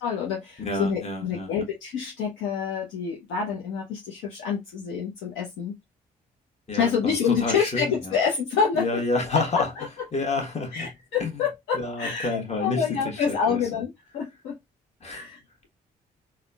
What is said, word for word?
toll. Oder so Ja, 'ne ja, so 'ne ja, ja. gelbe Tischdecke, die war dann immer richtig hübsch anzusehen zum Essen. Ja, Also, das nicht ist um die total Tischdecke schön, zu ja. essen, sondern Ja, ja, ja. Ja, auf keinen Fall, nicht Aber die ja, fürs Tischdecke Auge essen. dann.